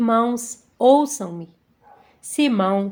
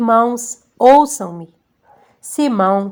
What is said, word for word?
Irmãos, ouçam-me. Simão